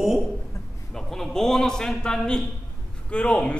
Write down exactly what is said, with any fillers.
この棒の先端に袋を結